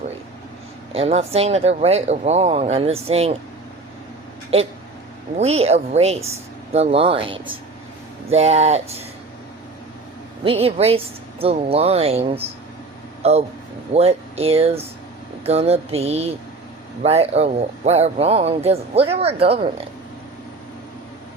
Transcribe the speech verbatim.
And I'm not saying that they're right or wrong. I'm just saying it. We erased the lines that we erased the lines of what is gonna be right or right or wrong. Because look at our government.